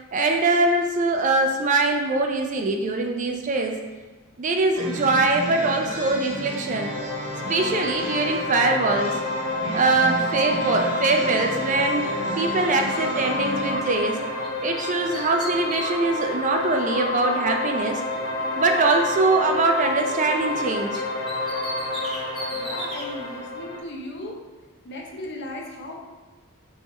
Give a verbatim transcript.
Elders uh, smile more easily during these days. There is joy but also reflection, especially during farewells, uh, farewell- farewells when people accept endings with grace. It shows how celebration is not only about happiness but also about understanding change. Yeah, and listening to you makes me realize how